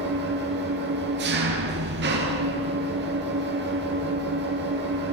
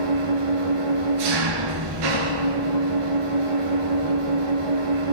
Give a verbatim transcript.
(no speech)